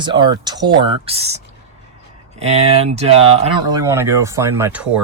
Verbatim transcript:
These are Torx, and uh, I don't really want to go find my Torx.